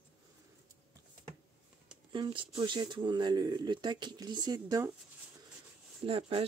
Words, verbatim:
Une petite pochette où on a le, le tac glissé dans la page.